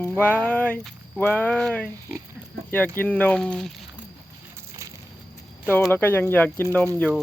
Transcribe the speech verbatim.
ว้ายว้ายอยากกินนมโตแล้วก็ยังอยากกินนมอยู่